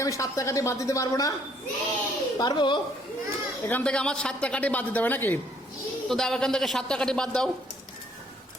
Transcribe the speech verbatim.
আমি সাত টাকাটি বাদ দিতে পারবো না? পারবো। এখান থেকে আমার সাত টাকাটি বাদ দিতে হবে নাকি? তো দাও, এখান থেকে সাত টাকাটি বাদ দাও।